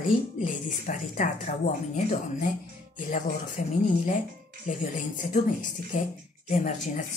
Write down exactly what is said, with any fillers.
Le disparità tra uomini e donne, il lavoro femminile, le violenze domestiche, l'emarginazione